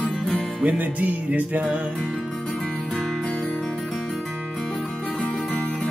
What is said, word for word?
when the deed is done.